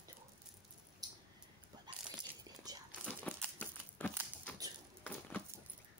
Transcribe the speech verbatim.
tour. But I appreciate that channel.